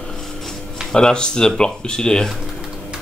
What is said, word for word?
And that's the block, you see there.